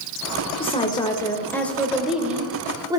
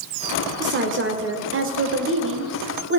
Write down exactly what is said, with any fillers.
Besides, Arthur, as for believing,